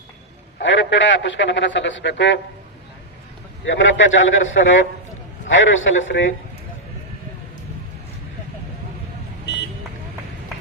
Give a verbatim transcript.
ಅವರು ಕೂಡ ಪುಷ್ಪ ನಮನ ಸಲ್ಲಿಸಬೇಕು. ಯಮರಪ್ಪ ಜಾಲಗರ್ ಸರ್ ಅವರು ಸಲ್ಲಿಸ್ರಿ.